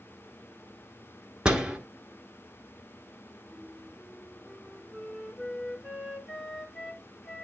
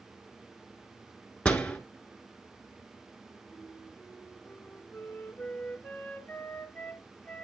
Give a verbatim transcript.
(no speech)